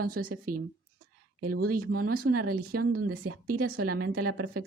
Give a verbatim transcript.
alcanzó ese fin. El budismo no es una religión donde se aspira solamente a la perfección,